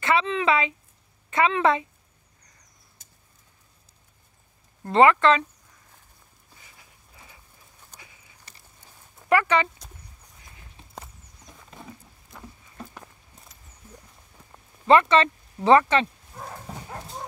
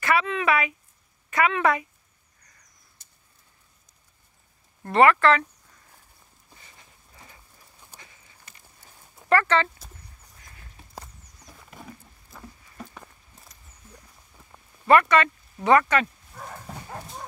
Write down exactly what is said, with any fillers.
Come by, come by. Walk on. Walk on. Walk on, walk on.